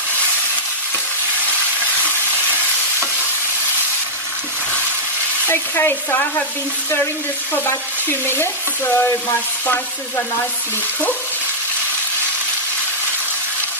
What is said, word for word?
Okay, so I have been stirring this for about two minutes, so my spices are nicely cooked.